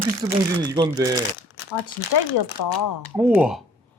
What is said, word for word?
피스 봉지는 이건데. 아 진짜 귀엽다. 우와.